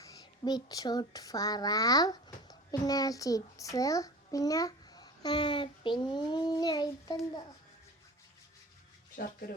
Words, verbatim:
beetroot Farah, പിന്നെ chips, പിന്നെ പിന്നെ ഇതെന്താ ശർക്കര